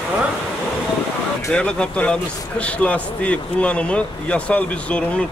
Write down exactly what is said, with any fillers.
Değerli kaptanlarımız, kış lastiği kullanımı yasal bir zorunluluk.